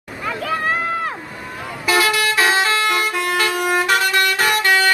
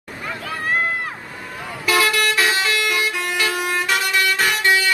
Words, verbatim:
(no speech)